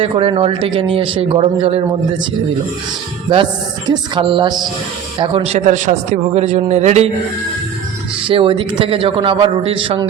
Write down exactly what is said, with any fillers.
করে নলটিকে নিয়ে সেই গরম জলের মধ্যে ছেড়ে দিল। ব্যাস, কেস খাল্লাস। এখন সে তার শাস্তি ভোগের জন্য রেডি। সে ওই দিক থেকে যখন আবার রুটির সঙ্গে